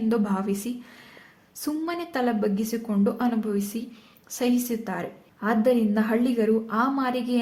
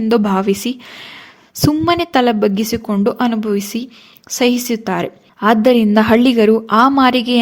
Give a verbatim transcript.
ಎಂದು ಭಾವಿಸಿ ಸುಮ್ಮನೆ ತಲೆ ಬಗ್ಗಿಸಿಕೊಂಡು ಅನುಭವಿಸಿ ಸಹಿಸುತ್ತಾರೆ. ಆದ್ದರಿಂದ ಹಳ್ಳಿಗರು ಆ ಮಾರಿಗೆ